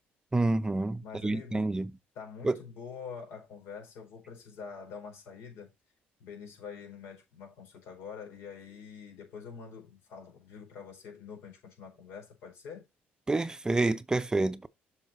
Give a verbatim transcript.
Uhum, Mas, eu amigo, entendi. tá muito boa a conversa. Eu vou precisar dar uma saída. O Benício vai ir no médico uma consulta agora. E aí, depois eu mando, falo, digo para você de novo para a gente continuar a conversa, pode ser? Perfeito, perfeito.